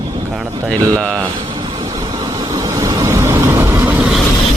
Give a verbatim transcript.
ಕಾಣ್ತಾ ಇಲ್ಲ.